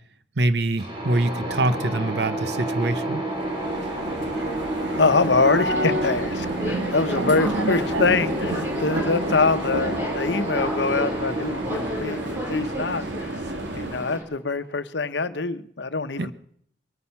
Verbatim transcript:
maybe where you could talk to them about the situation? Oh, I've already asked. That was the very first thing. That's how the, the email go out and I do it each time. You know, that's the very first thing I do. I don't even